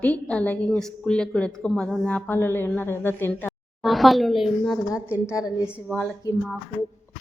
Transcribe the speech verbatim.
అలాగే స్కూల్లోకి కూడా ఎత్తుకోమని నేపాల్లో ఉన్నారు కదా తింటారు నేపాల్లో ఉన్నారుగా తింటారనేసి వాళ్ళకి మాకు